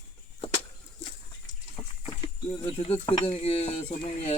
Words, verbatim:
Ötede tıkadan sabun ya.